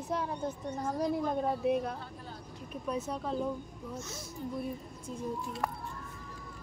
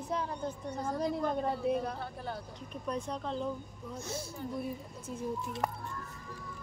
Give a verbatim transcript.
ऐसा है ना दोस्तों, हमें नहीं लग रहा देगा, क्योंकि पैसा का लोभ बहुत बुरी चीज़ होती है।